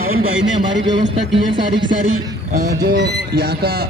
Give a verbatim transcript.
राहुल भाई ने हमारी व्यवस्था की है सारी की सारी, जो यहाँ का